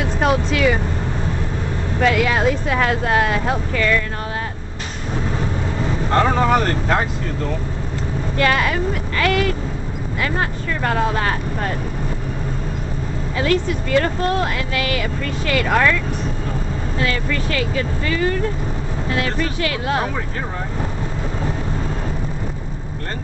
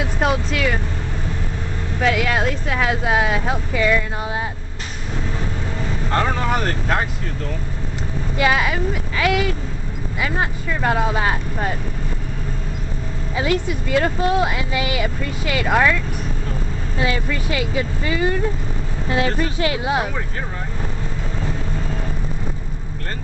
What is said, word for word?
It's cold too. But yeah, at least it has uh, health care and all that. I don't know how they tax you though. Yeah, I'm I I'm not sure about all that, but at least it's beautiful and they appreciate art and they appreciate good food and they this appreciate love. Right?